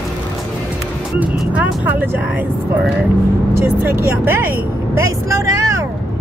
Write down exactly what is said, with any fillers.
I apologize for just taking y'all. Babe, babe, slow down.